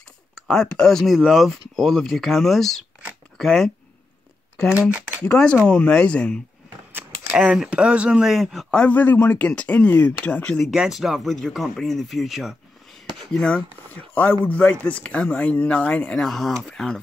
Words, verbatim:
I personally love all of your cameras, okay? Canon, you guys are all amazing. And personally, I really want to continue to actually get stuff with your company in the future. You know, I would rate this camera a nine and a half out of